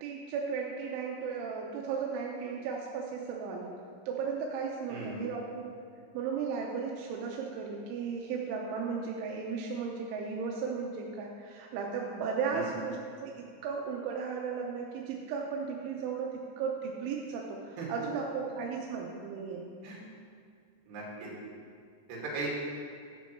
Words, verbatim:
तीनच्या twenty nine to a, to thousand नाईनटीनच्या आसपास हे सगळं आलं. तोपर्यंत काहीच नव्हतं. हं. मी रॉकेट म्हणून मी लायब्ररीत शोधाशोध करली, की हे ब्रह्मांड म्हणजे काय? हे विश्व म्हणजे काय? युनिव्हर्सल म्हणजे काय? आणि आता हं, बऱ्याच हं. गोष्टींचा इतका उलगडा यायला लागलाय, की जितकं आपण डीपली जाऊ ना, तितकं डीपलीच जातो. अजून आपल्याला काहीच माहिती नाहीये. नक्कीच. त्याचं काही